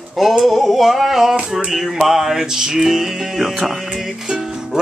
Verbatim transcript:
Oh, I offered you my cheek. Real talk.